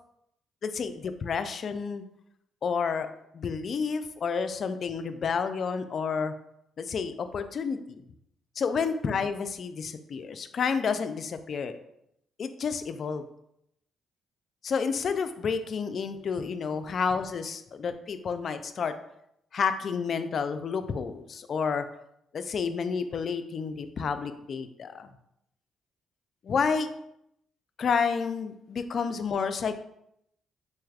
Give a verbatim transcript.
let's say depression or belief or something rebellion or let's say opportunity. So when privacy disappears, crime doesn't disappear, it just evolves. So instead of breaking into, you know, houses, that people might start hacking mental loopholes or let's say manipulating the public data. Why crime becomes more psych-